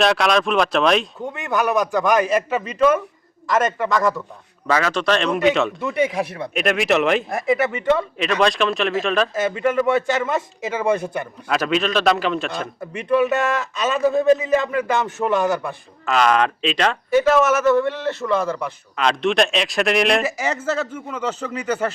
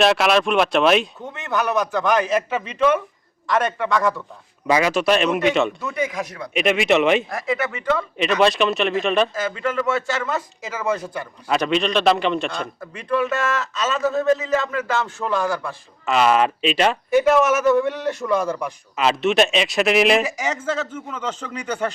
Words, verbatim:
Colourful বাচ্চা ভাই, খুবই ভালো বাচ্চা ভাই, একটা বিটল আর একটা বাঘা তোতা। বাঘা তোতা এবং বিটল দুটোই খাসির বাচ্চা। এটা বিটল ভাই, এটা বিটল। এটা বয়স কেমন চলে বিটলটার? বিটলটার বয়স চার মাস, এটার বয়স চার মাস। আচ্ছা, বিটলটার দাম কেমন চাচ্ছেন? বিটলটা আলাদা ভেবে নিলে আপনার দাম ষোলো হাজার পাঁচশো। আর এটা? এটাও আলাদা ভেবে নিলে ষোলো হাজার পাঁচশো। আর দুইটা একসাথে নিলে এক জায়গায় যদি কোনো দর্শক নিতে চায়